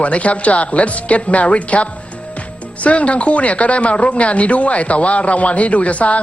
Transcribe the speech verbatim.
นะครับจาก Let's Get Married ครับซึ่งทั้งคู่เนี่ยก็ได้มาร่วมงานนี้ด้วยแต่ว่ารางวัลที่ดูจะสร้าง